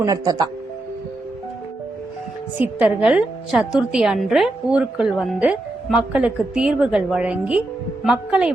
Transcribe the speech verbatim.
உணர்த்ததான். சித்தர்கள் சதுர்த்தி அன்று ஊருக்குள் வந்து மக்களுக்கு தீர்வுகள் வழங்கி மக்களை